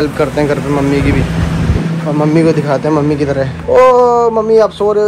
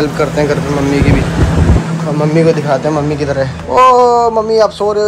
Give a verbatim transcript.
Help करते हैं घर पे मम्मी की भी, और मम्मी को दिखाते हैं मम्मी की तरह। ओ मम्मी आप सो रहे हो?